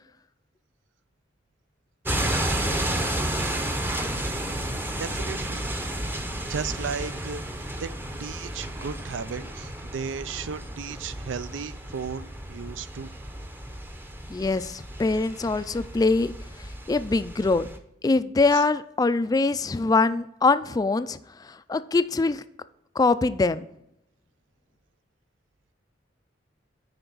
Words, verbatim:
Definitely, just like they teach good habit, they should teach healthy phone use too. Yes, parents also play a big role. If they are always one on phones, uh, kids will c- copy them.